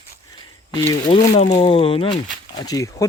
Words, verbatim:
이 오동나무는 아직